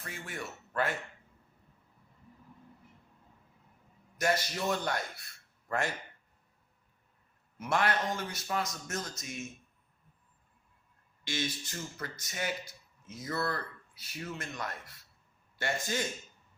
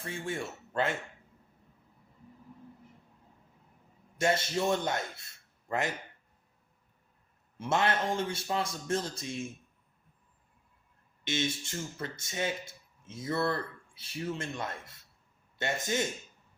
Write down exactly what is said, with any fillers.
free will, right? That's your life, right? My only responsibility is to protect your human life. That's it.